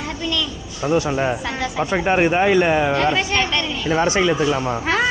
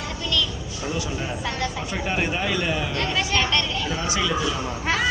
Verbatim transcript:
சந்தோஷம்ல? பர்ஃபெக்டாக இருக்குதா இல்லை இல்லை வேறு சைக்கிள் எடுத்துக்கலாமா?